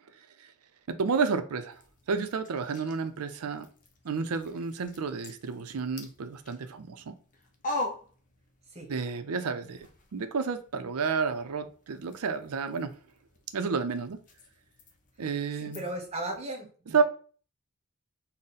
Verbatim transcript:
Me tomó de sorpresa. ¿Sabes? Yo estaba trabajando en una empresa, en un, cer- un centro de distribución pues bastante famoso. Oh, sí. De, ya sabes, de, de cosas para el hogar, abarrotes, lo que sea. O sea, bueno, eso es lo de menos, ¿no? Eh, sí, pero estaba bien. Estaba